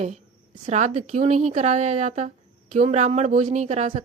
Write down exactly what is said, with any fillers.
श्राद्ध क्यों नहीं कराया जाता? क्यों ब्राह्मण भोज नहीं करा सकते?